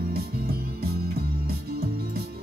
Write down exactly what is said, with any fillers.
(no speech)